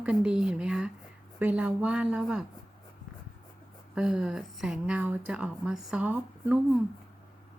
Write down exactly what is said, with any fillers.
กันดีเห็นไหมคะเวลาวาดแล้วแบบเออแสงเงาจะออกมาซอฟต์นุ่ม